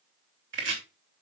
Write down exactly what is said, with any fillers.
(no speech)